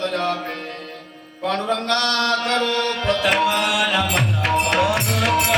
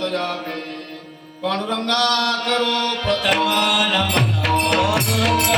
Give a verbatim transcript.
पांडुरंगा करो प्रथम नमन।